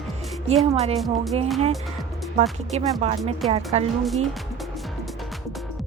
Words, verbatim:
ये हमारे हो गए हैं, बाकी के मैं बाद में तैयार कर लूँगी।